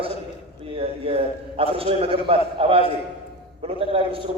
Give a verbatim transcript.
አፍርሶ የመገንባት አባዜ ብሎ ጠቅላይ ሚኒስትሩ